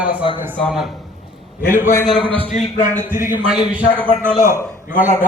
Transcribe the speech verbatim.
సహకరిస్తా ఉన్నారు. వెళ్ళిపోయిందనుకున్న steel plant తిరిగి మళ్ళీ విశాఖపట్నంలో ఇవాళ